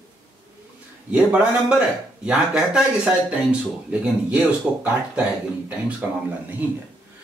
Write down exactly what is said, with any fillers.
ये बड़ा नंबर है, यहां कहता है कि शायद टाइम्स हो, लेकिन ये उसको काटता है कि नहीं, टाइम्स का मामला नहीं है।